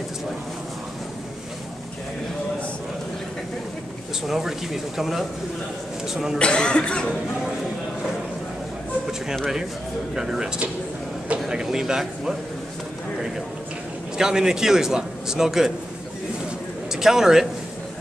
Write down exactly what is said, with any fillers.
This way. This one over to keep me from coming up. This one under right here. Put your hand right here. Grab your wrist. I can lean back. What? There you go. It's got me in an Achilles lock. It's no good. To counter it,